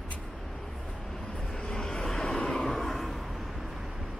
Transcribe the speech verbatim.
(no speech)